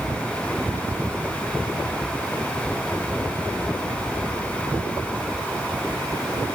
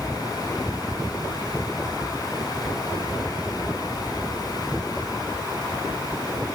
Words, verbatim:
(no speech)